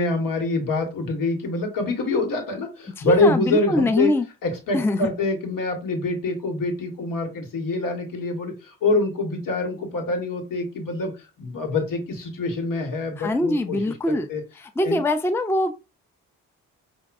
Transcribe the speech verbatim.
हमारी बात उठ गई कि मतलब कभी-कभी हो जाता है ना, जी हाँ, बड़े-बुज़ुर्ग बिल्कुल, हमसे नहीं। एक्सपेक्ट करते हैं कि मैं अपने बेटे को, बेटी को मार्केट से ये लाने के लिए बोले और उनको बेचारों को पता नहीं होते कि मतलब ब बच्चे किस सिचुएशन में है, हाँ बट वो जी, कोशिश बिल्कुल। करते हैं देखिए, एंड वैसे ना वो